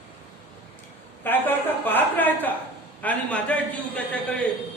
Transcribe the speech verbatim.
काय करता पाहत राहायचा आणि माझा जीव त्याच्याकडे